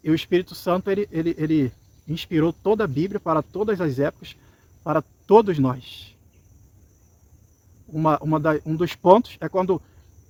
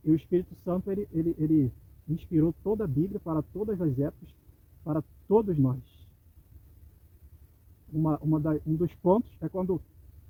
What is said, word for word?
E o Espírito Santo, ele, ele, ele inspirou toda a Bíblia para todas as épocas, para todos nós. Uma, uma da, um dos pontos é quando